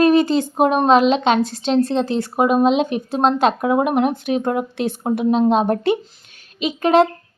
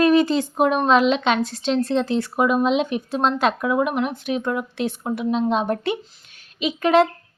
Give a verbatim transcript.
ఇవి తీసుకోవడం వల్ల కన్సిస్టెన్సీగా తీసుకోవడం వల్ల ఫిఫ్త్ మంత్ అక్కడ కూడా మనం ఫ్రీ ప్రోడక్ట్ తీసుకుంటున్నాం కాబట్టి ఇక్కడ